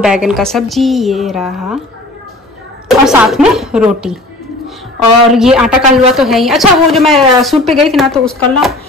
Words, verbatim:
बैगन का सब्जी ये रहा और साथ में रोटी। और ये आटा का हलवा तो है ही। अच्छा वो जो मैं सूट पे गई थी ना तो उसका ना